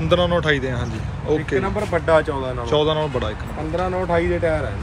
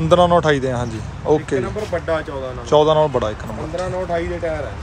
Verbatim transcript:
पंद्रह नौ अठाई दे हाँ जी okay number बड़ा चौदह नौ चौदह नौ बड़ा एक नंबर पंद्रह नौ अठाई दे टायर है